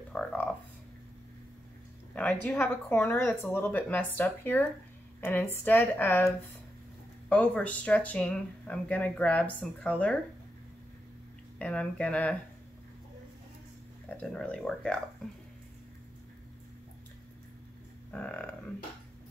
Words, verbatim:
part off. Now I do have a corner that's a little bit messed up here, and instead of overstretching, I'm gonna grab some color and I'm gonna, that didn't really work out. Um,